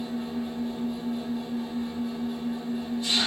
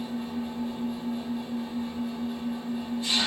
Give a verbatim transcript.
(no speech)